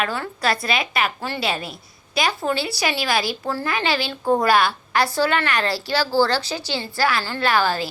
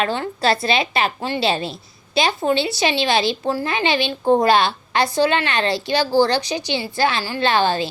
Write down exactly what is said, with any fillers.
काढून कचऱ्यात टाकून द्यावे. त्या पुढील शनिवारी पुन्हा नवीन कोहळा, आसोला नारळ किंवा गोरक्ष चिंच आणून लावावे.